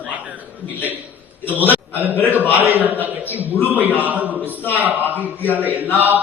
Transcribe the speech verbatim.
இல்லை. இது முதல். அதன் பிறகு பாரதிய ஜனதா கட்சி முழுமையாக ஒரு விஸ்தாரமாக இந்தியாவில் எல்லா